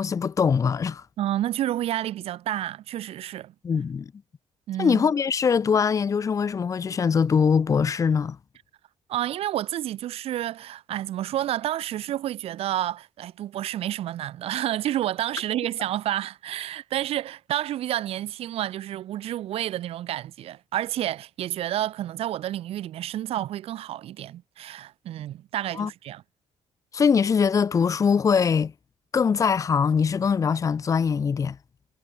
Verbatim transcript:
东西不懂了。嗯，那确实会压力比较大，确实是。嗯，那你嗯。后面是读完研究生，为什么会去选择读博士呢？啊，因为我自己就是，哎，怎么说呢？当时是会觉得，哎，读博士没什么难的，就是我当时的一个想法。但是当时比较年轻嘛，就是无知无畏的那种感觉，而且也觉得可能在我的领域里面深造会更好一点。嗯，大概就是这样。所以你是觉得读书会更在行，你是更比较喜欢钻研一点。